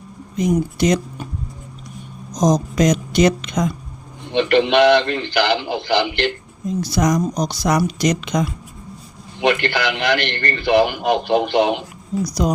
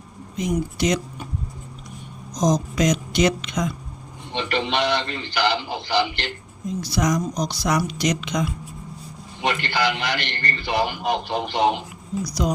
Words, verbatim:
วิ่งเจ็ดออกแปดเจ็ดค่ะงวดต่อมาวิ่งสามออกสามเจ็ดวิ่งสามออกสามเจ็ดค่ะงวดที่ผ่านมานี่วิ่งสองออกสองสองวิ่งสอง